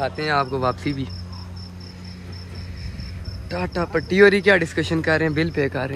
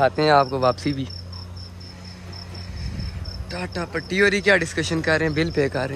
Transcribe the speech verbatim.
आते हैं आपको वापसी भी। टाटा पट्टी और क्या डिस्कशन कर रहे हैं, बिल पे कर रहे हैं।